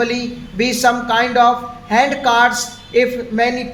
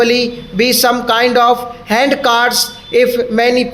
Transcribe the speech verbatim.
be some kind of hand cards if many